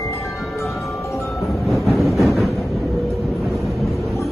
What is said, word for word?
(no speech)